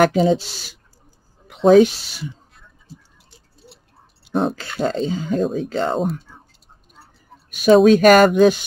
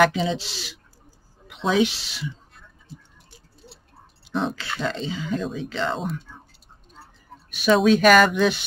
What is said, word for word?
back in its place. Okay, here we go. So we have this